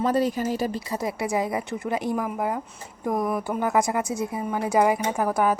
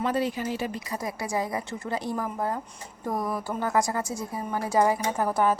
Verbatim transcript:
আমাদের এখানে এটা বিখ্যাত একটা জায়গা চুঁচুড়া ইমামবাড়া। তো তোমরা কাছাকাছি যেখানে মানে যারা এখানে থাকো তারা